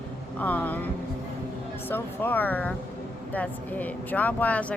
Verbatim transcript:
Um, so far, that's it. Job wise, I